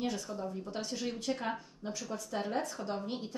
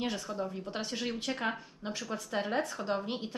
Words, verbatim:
nie że z hodowli, bo teraz jeżeli ucieka na przykład sterlet z hodowli i